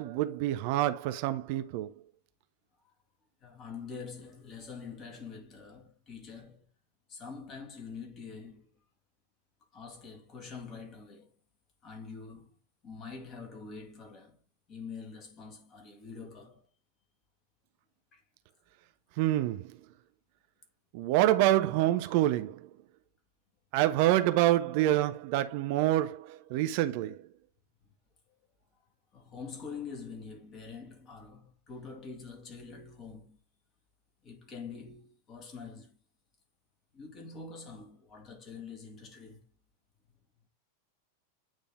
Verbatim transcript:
would be hard for some people. Yeah, and there's a lesson interaction with the teacher. Sometimes you need to ask a question right away, and you might have to wait for an email response or a video call. Hmm. What about homeschooling? I've heard about the that more recently. Homeschooling is when a parent or a tutor teaches a child at home. It can be personalized. You can focus on what the child is interested in.